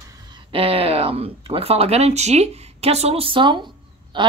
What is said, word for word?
é, como é que fala, garantir que a solução